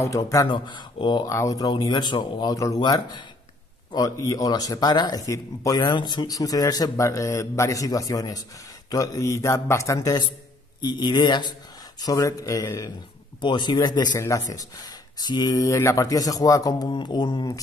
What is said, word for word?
a otro plano o a otro universo o a otro lugar, o, y, o los separa. Es decir, podrían su sucederse eh, varias situaciones y da bastantes ideas sobre eh, posibles desenlaces. Si en la partida se juega como un, un